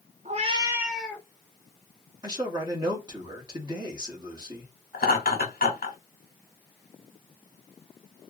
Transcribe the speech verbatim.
I shall write a note to her today, said Lucy.